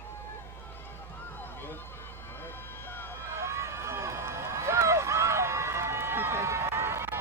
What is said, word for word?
Good. All right.